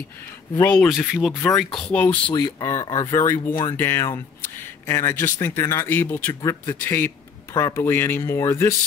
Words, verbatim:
rollers, if you look very closely, are, are very worn down, and I just think they're not able to grip the tape properly anymore. This